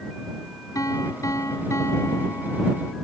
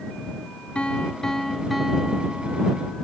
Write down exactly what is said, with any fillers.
(no speech)